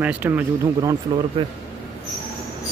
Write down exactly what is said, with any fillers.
मैं इस टाइम मौजूद हूँ ग्राउंड फ्लोर पे।